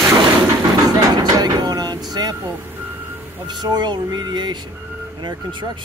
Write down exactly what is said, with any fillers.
Second study going on, sample of soil remediation. And our construction